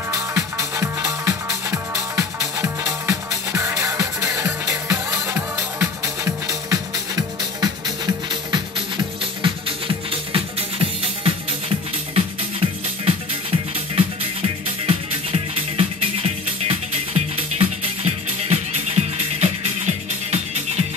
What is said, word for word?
(no speech)